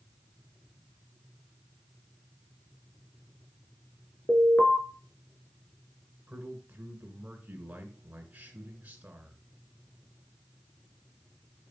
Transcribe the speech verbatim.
Hurtled through the murky light like shooting star.